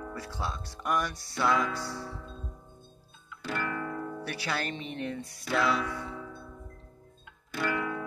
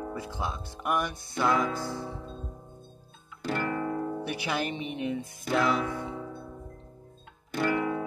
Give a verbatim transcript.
with clocks on socks. They're chiming in stealth.